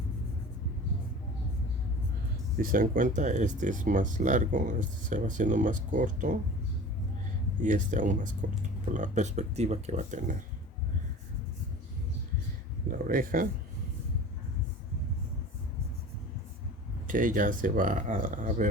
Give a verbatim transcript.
Si se dan cuenta, este es más largo, este se va haciendo más corto y este aún más corto por la perspectiva que va a tener. La oreja, que ya se va a, a ver